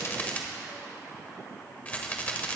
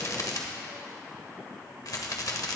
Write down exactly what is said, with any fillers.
(no speech)